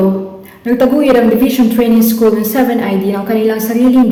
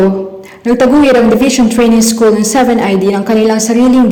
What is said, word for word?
nagtaguhiran ng Division Training School ng seven I D ng kanilang sariling